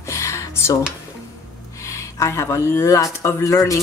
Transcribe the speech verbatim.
So I have a lot of learning